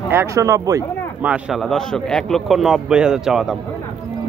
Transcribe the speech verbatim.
একশো নব্বই মাশাআল্লাহ দর্শক, এক লক্ষ নব্বই হাজার চাওয়া দাম।